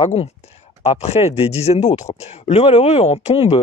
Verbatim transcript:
dragon, après des dizaines d'autres. Le malheureux en tombe